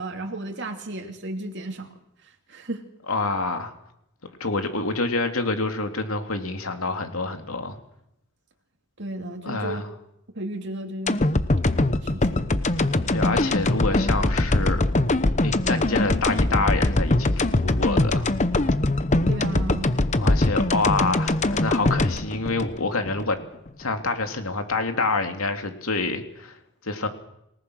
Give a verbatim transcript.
呃，然后我的假期也随之减少了。啊，就我就我我就觉得这个就是真的会影响到很多很多。对的，就就嗯，不可预知的这种事情。对，而且如果像是诶咱见的大一大二也是在一起度过的，对啊，而且哇，真的好可惜，因为我感觉如果像大学四年的话，大一大二应该是最最分